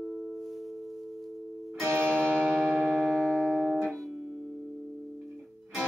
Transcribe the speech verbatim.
(no speech)